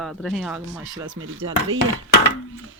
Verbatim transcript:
याद रहे, आग माशाल्लाह से मेरी जल रही है।